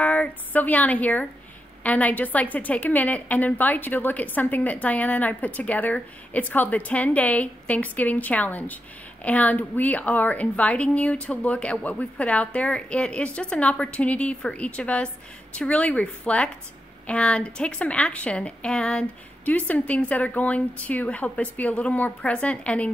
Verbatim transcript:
Silviana here, and I'd just like to take a minute and invite you to look at something that Diana and I put together. It's called the ten day Thanksgiving Challenge, and we are inviting you to look at what we've put out there. It is just an opportunity for each of us to really reflect and take some action and do some things that are going to help us be a little more present and engaged